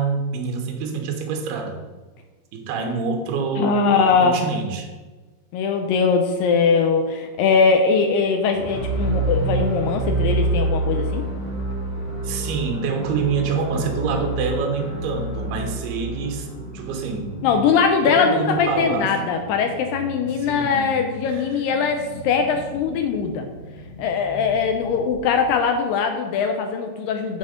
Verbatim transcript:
a menina simplesmente é sequestrada e tá em um outro, outro Ah, continente. meu Deus do céu. É, e, e vai, é tipo um, ro- vai um romance entre eles, tem alguma coisa assim? Sim, tem um climinha de romance do lado dela, nem tanto, mas eles, tipo assim, Não, do lado todo dela mundo nunca no vai ter palácio. nada. Parece que essa Sim. menina de anime, ela é cega, surda e muda. É, é, é, o o cara tá lá do lado dela, fazendo tudo, ajudando.